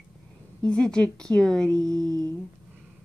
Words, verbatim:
Is it a cutie?